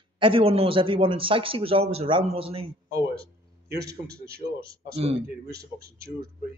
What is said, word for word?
everyone knows everyone. And Sykesy was always around, wasn't he? Always. He used to come to the shows. That's what mm. he did. We used to box in Dewsbury.